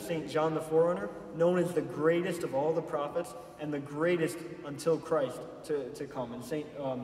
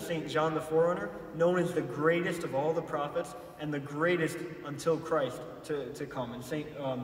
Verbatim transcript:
Saint John the Forerunner, known as the greatest of all the prophets and the greatest until Christ to, to come. And Saint um,